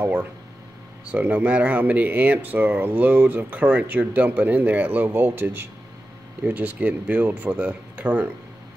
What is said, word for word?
power. So no matter how many amps or loads of current you're dumping in there at low voltage, you're just getting billed for the current